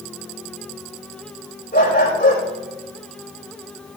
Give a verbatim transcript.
(no speech)